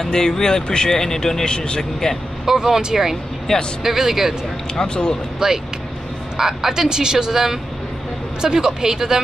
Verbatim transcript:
And they really appreciate any donations they can get. Or volunteering. Yes. They're really good. Absolutely. Like, I, I've done two shows with them. Some people got paid with them.